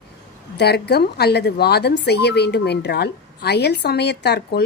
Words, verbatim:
தர்க்கம் அல்லது வாதம் செய்ய வேண்டுமென்றால் அயல் சமயத்தார் கொள்கை